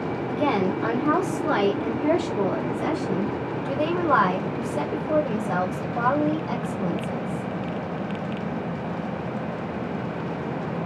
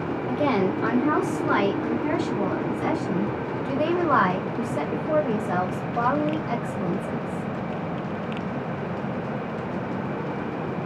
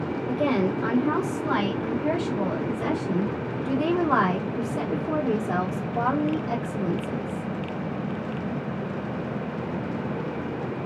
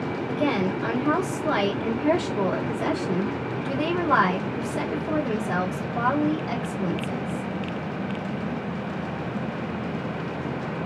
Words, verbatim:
Again, on how slight and perishable a possession do they rely who set before themselves bodily excellences?